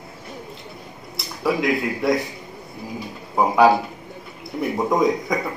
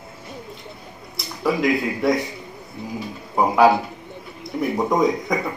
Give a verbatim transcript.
Ito hindi seedless. Mm, pampan. Kasi may buto eh.